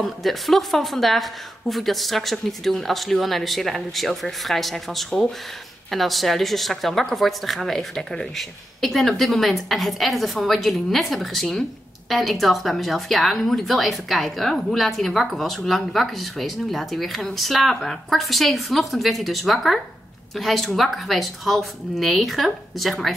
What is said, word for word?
Van de vlog van vandaag hoef ik dat straks ook niet te doen als Luanne, Lucilla en Lucie ook weer vrij zijn van school. En als uh, Lucie straks dan wakker wordt, dan gaan we even lekker lunchen. Ik ben op dit moment aan het editen van wat jullie net hebben gezien. En ik dacht bij mezelf, ja, nu moet ik wel even kijken hoe laat hij er wakker was, hoe lang hij wakker is geweest en hoe laat hij weer ging slapen. Kwart voor zeven vanochtend werd hij dus wakker. En hij is toen wakker geweest tot half negen. Dus zeg maar